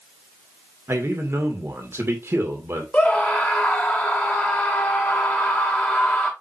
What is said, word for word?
I've even known one to be killed by